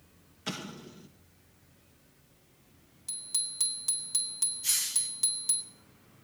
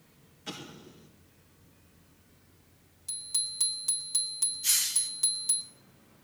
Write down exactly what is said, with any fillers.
(no speech)